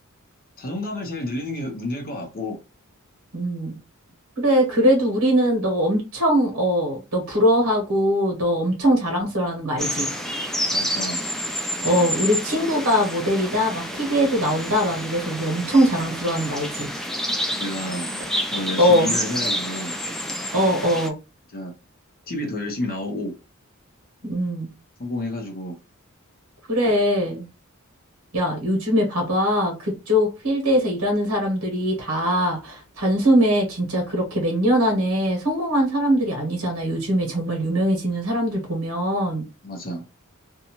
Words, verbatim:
자존감을 제일 늘리는 게 문제일 것 같고, 음. 그래, 그래도 우리는 너 엄청, 어, 너 부러워하고, 너 엄청 자랑스러워하는 거 알지? 아, 진짜. 어, 우리 친구가 모델이다, 막 티비에도 나온다, 막 이래서 우리 엄청 자랑스러워하는 거 알지? 내가 더 열심히 어, 일을 해가지고, 어, 어, 진짜 티비에 더 열심히 나오고, 음, 성공해가지고, 그래. 야, 요즘에 봐봐. 그쪽 필드에서 일하는 사람들이 다 단숨에 진짜 그렇게 몇 년 안에 성공한 사람들이 아니잖아. 요즘에 정말 유명해지는 사람들 보면. 맞아.